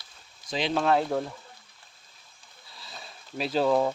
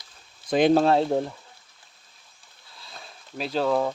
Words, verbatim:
So yan mga idol, medyo